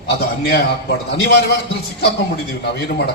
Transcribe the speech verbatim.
ಅದು ಅನ್ಯಾಯ ಆಗ್ಬಾರ್ದು. ಅನಿವಾರ್ಯವಾಗಿ ಅದ್ರಲ್ಲಿ ಸಿಕ್ಕಾಕೊಂಡ್ಬಿಟ್ಟಿದೀವಿ, ನಾವೇನು ಮಾಡಕ್